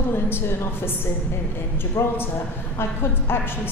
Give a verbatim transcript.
into an office in, in, in Gibraltar, I could actually